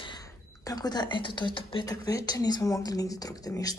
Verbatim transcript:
Tako da, eto, to je to petak večer, nismo mogli nigdje drugdje ništa